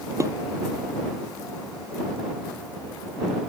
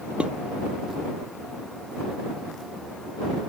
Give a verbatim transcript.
(no speech)